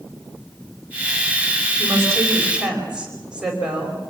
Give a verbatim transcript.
You must take a chance, said Belle.